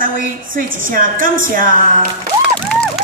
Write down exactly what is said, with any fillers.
三位说一声感谢。